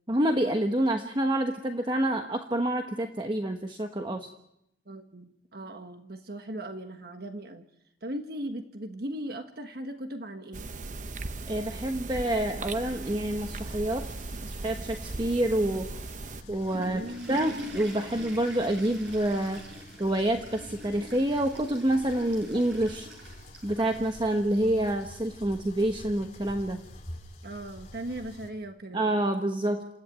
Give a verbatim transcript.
فهم بيقلدونا عشان احنا معرض الكتاب بتاعنا اكبر معرض كتاب تقريبا في الشرق الاوسط. اه اه اه بس هو حلو قوي، انا عجبني قوي. طب انتي بت بتجيبي اكتر حاجة كتب عن ايه؟ آه، بحب آه، اولا يعني المسرحيات، مسرحيات شكسبير و... وكده. وبحب برضو اجيب آه، روايات بس تاريخية، وكتب مثلا انجلش بتاعت مثلا اللي هي سيلف موتيفيشن والكلام ده. اه تنمية بشرية وكده. اه بالظبط.